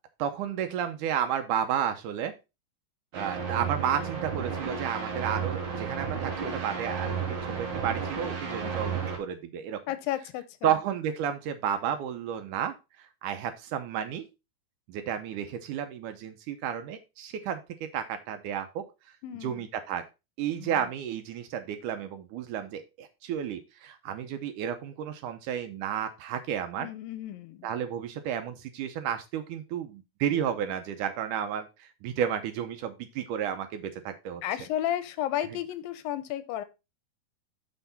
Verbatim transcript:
তখন দেখলাম যে আমার বাবা আসলে আ আমার মা চিন্তা করেছিল যে আমাদের আরো যেখানে আমরা থাকছি ওটা বাদে আরো ছোট একটি বাড়ি ছিল ওটি জমি-জমা বিক্রি করে দিবে এরকম। আচ্ছা, আচ্ছা, আচ্ছা। তখন দেখলাম যে বাবা বলল, "না, I have some money" যেটা আমি রেখেছিলাম ইমার্জেন্সির কারণে, সেখান থেকে টাকাটা দেয়া হোক, হুম। জমিটা থাক। এই যে আমি এই জিনিসটা দেখলাম এবং বুঝলাম যে অ্যাকচুয়ালি আমি যদি এরকম কোন সঞ্চয় না থাকে আমার, হুম, হুম, হুম। তাহলে ভবিষ্যতে এমন সিচুয়েশন আসতেও কিন্তু দেরি হবে না যে যার কারণে আমার ভিটে-মাটি, জমি সব বিক্রি করে আমাকে বেঁচে থাকতে হচ্ছে। আসলে সবাইকে কিন্তু সঞ্চয় করা